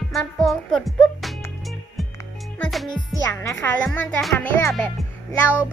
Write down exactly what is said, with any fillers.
มันโปกดปุ๊บมันจะมีเสียงนะคะแล้วมันจะทำให้แบบแบบเรา